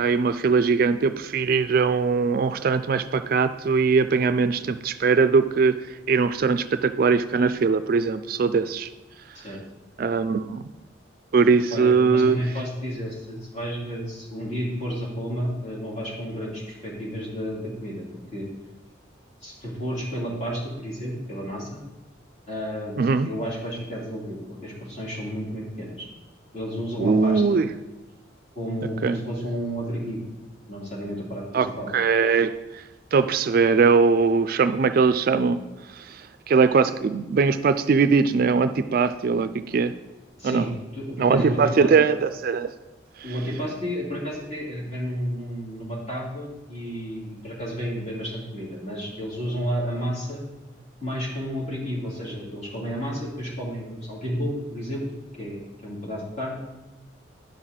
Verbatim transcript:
aí uma fila gigante. Eu prefiro ir a um, a um restaurante mais pacato e apanhar menos tempo de espera do que ir a um restaurante espetacular e ficar na fila, por exemplo. Sou desses. Um, por isso... Olha, mas também posso dizer, se, se, vais, se um dia fores a Roma, não vais com grandes perspectivas da, da comida, porque se tu fores pela pasta, por exemplo, pela massa, uh, uhum. eu acho que vais ficar desenvolvido, porque as porções são muito, muito pequenas. Eles usam a pasta Ui. como, okay. como se fosse um aperitivo, não necessariamente o prato principal. Ok, estou a perceber, é o, como é que eles chamam? Aquilo é quase que bem os pratos divididos, não é? Um antipasti ou lá o que, que é? Sim, ou não? Tu, não, o antipasti até deve ser. O antipasti, por acaso, vem numa tábua e por acaso vem, vem bastante comida, mas eles usam a, a massa mais como um aperitivo, ou seja, eles comem a massa, depois comem um saltimbolo, por exemplo, que é, que é um pedaço de carne,